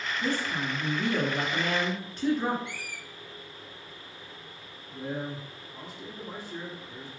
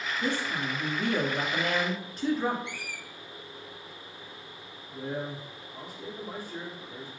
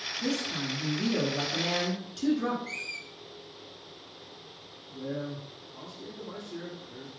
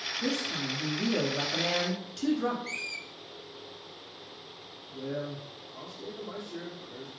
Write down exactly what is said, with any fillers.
This time he wheeled like a man too drunk. Yeah, I'll stay for my share.